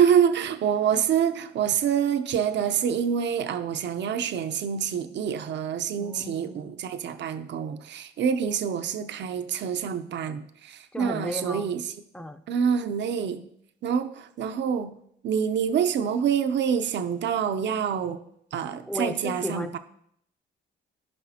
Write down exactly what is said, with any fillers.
我我是我是觉得是因为啊、呃，我想要选星期一和星期五在家办公，因为平时我是开车上班，就很那累咯。所以是嗯。啊很累，然后然后你你为什么会会想到要呃我也在是喜欢家上班？